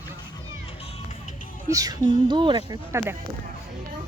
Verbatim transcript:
কি সুন্দর এক একটা দেখো।